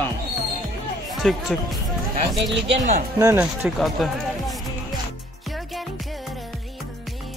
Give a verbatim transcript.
ठीक ठीक देख लीजिए ना। नहीं नहीं ठीक आते हैं।